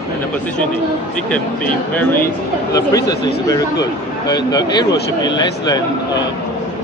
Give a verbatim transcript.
and the positioning, it can be very, the precision is very good. Uh, the error should be less than uh,